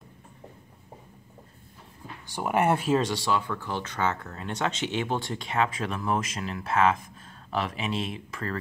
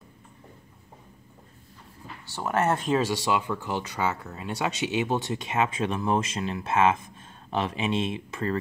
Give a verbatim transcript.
So what I have here is a software called Tracker, and it's actually able to capture the motion and path of any pre